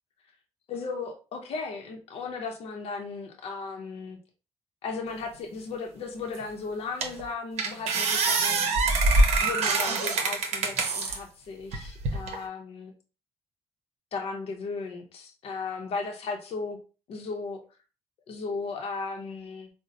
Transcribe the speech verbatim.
Also, okay, ohne dass man dann, ähm also, man hat si das wurde das wurde dann so langsam hat man sich dann wurde man dann dem ausgesetzt und hat sich, ähm daran gewöhnt, ähm, weil das halt so so so, ähm